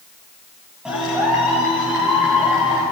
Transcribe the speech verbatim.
(no speech)